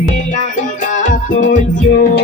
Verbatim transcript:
Tôi chưa